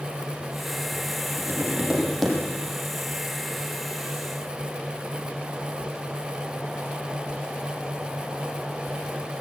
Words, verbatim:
(no speech)